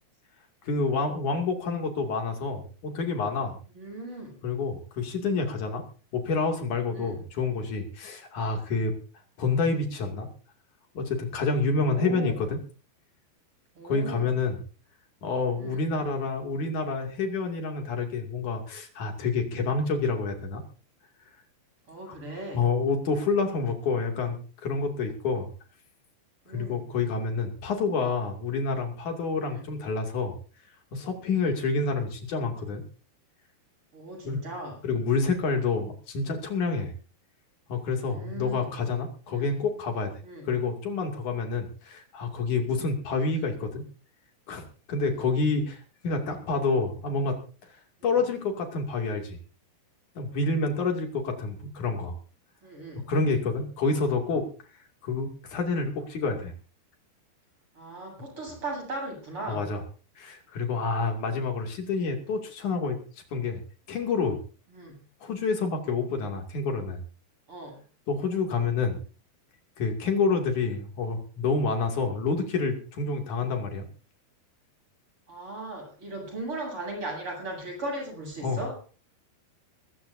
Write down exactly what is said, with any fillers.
그 왕, 왕복하는 것도 많아서 어, 되게 많아. 음, 그리고 그 시드니에 가잖아? 오페라 하우스 말고도 음, 좋은 곳이, 아, 그 본다이 비치였나? 어쨌든 가장 유명한 해변이 오, 있거든? 거기 오, 가면은, 어, 음, 우리나라랑, 우리나라 해변이랑은 다르게 뭔가, 아, 되게 개방적이라고 해야 되나? 어, 어, 그래. 옷도 훌라성 벗고 약간 그런 것도 있고, 그리고 음, 거기 가면은 파도가 우리나라 파도랑 좀 음, 달라서 서핑을 즐긴 사람이 진짜 많거든. 오, 그리- 진짜. 그리고 물 색깔도 진짜 청량해. 어, 그래서 너가 음, 가잖아? 거기엔 음, 꼭 가봐야 돼. 음, 그리고 좀만 더 가면은, 아, 거기 무슨 바위가 있거든? 근데 거기, 그냥 딱 봐도, 아, 뭔가 떨어질 것 같은 바위 알지? 딱 밀면 떨어질 것 같은 그런 거. 음, 뭐 음. 그런 게 있거든? 거기서도 꼭 그 사진을 꼭 찍어야 돼. 아, 포토 스팟이 따로 어, 있구나. 맞아. 그리고, 아, 마지막으로 시드니에 또 추천하고 싶은 게 캥거루. 음, 호주에서밖에 못 보잖아, 캥거루는. 어, 또 호주 가면은 그 캥거루들이 어, 너무 많아서 로드킬을 종종 당한단 말이야. 아, 이런 동물원 가는 게 아니라 그냥 길거리에서 볼 수 어, 있어?